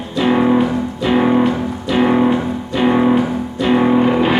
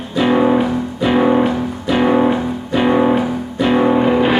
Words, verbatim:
(no speech)